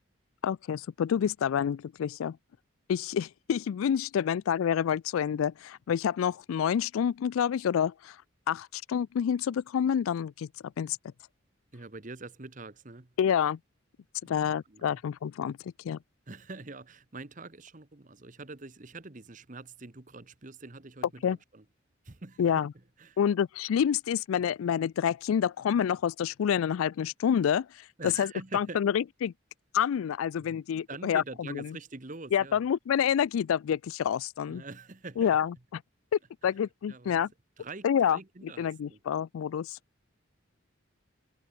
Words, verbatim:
Okay, super. Du bist aber ein Glücklicher. Ich ich wünschte, mein Tag wäre bald zu Ende, weil ich habe noch neun Stunden, glaube ich, oder acht Stunden hinzubekommen, dann geht's ab ins Bett. Ja, bei dir ist erst mittags, ne? Ja, zwei Mhm. zwei fünfundzwanzig, ja. Ja, mein Tag ist schon rum. Also, ich hatte dis ich hatte diesen Schmerz, den du grad spürst, den hatte ich heute Okay, Mittag schon. ja. Und das Schlimmste ist, meine meine drei Kinder kommen noch aus der Schule in einer halben Stunde. Das heißt, es fängt dann richtig an, also wenn die Dann geht der Tag erst herkommen. richtig los, Ja, dann ja. muss meine Energie da wirklich raus dann. Ja, da geht's Ja, nicht was mehr. ist drei Ja, drei mit Kinder hast du? Energiesparmodus.